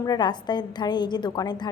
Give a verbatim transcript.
আমরা রাস্তার ধারে এই যে দোকানের ধারে